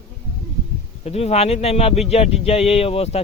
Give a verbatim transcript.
তুমি পানিত নাইমা বিজা টিজা এই অবস্থা